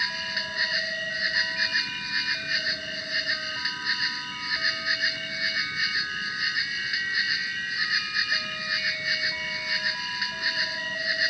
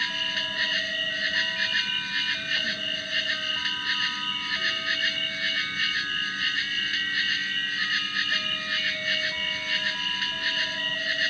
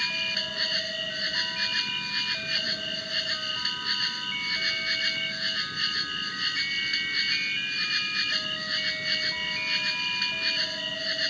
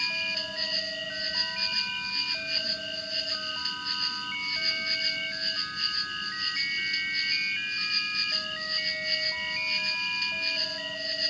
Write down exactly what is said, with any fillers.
(no speech)